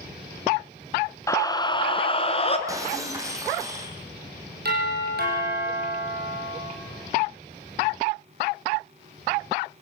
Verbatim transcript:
(no speech)